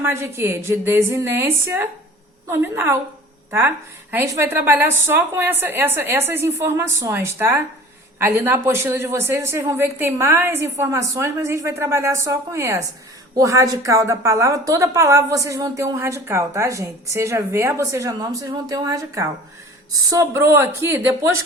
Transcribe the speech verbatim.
chamar de quê? De desinência nominal, tá? A gente vai trabalhar só com essa, essa, essas informações, tá? Ali na apostila de vocês, vocês vão ver que tem mais informações, mas a gente vai trabalhar só com essa. O radical da palavra, toda palavra vocês vão ter um radical, tá, gente? Seja verbo, seja nome, vocês vão ter um radical. Sobrou aqui, depois